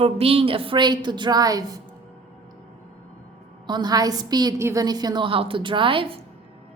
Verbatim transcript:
for being afraid to drive on high speed even if you know how to drive.